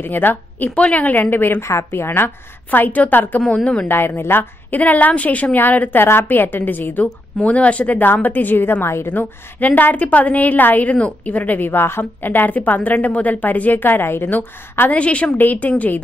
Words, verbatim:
ഇപ്പോൾ ഞങ്ങൾ രണ്ടുപേരും ഹാപ്പിയാണ്. ഫൈറ്റോ തർക്കമോ ഒന്നും ഉണ്ടായിരുന്നില്ല. ഇതിനെല്ലാം ശേഷം ഞാനൊരു തെറാപ്പി അറ്റൻഡ് ചെയ്തു. മൂന്ന് വർഷത്തെ ദാമ്പത്യ ജീവിതമായിരുന്നു. രണ്ടായിരത്തി പതിനേഴിലായിരുന്നു ഇവരുടെ വിവാഹം. രണ്ടായിരത്തി പന്ത്രണ്ട് മുതൽ പരിചയക്കാരായിരുന്നു. അതിനുശേഷം ഡേറ്റിംഗ് ചെയ്തു.